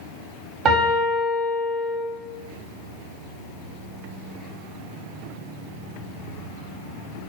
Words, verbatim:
(no speech)